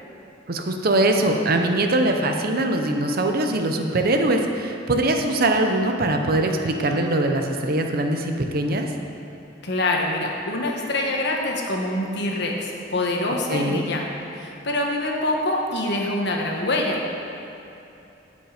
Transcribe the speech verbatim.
Pues justo eso, a mi nieto le fascinan los dinosaurios y los superhéroes. ¿Podrías usar alguno para poder explicarle lo de las estrellas grandes y pequeñas? Claro, mira, una estrella grande es como un T-Rex, poderosa y Sí. brillante, pero vive poco y deja una gran huella.